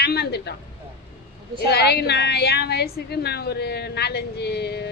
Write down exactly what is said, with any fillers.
ஏமாந்துட்டோம். இது வரைக்கும் நான் என் வயசுக்கு நான் ஒரு நாலஞ்சு